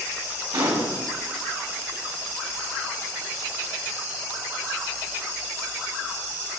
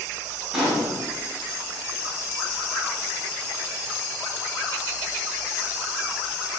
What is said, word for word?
(no speech)